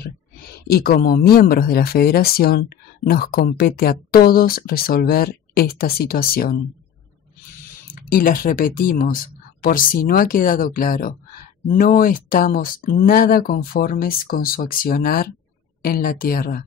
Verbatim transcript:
y como miembros de la Federación nos compete a todos resolver esta situación. Y les repetimos, por si no ha quedado claro, no estamos nada conformes con su accionar en la tierra.